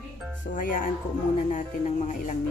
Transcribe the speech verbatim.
So hayaan po muna natin ng mga ilang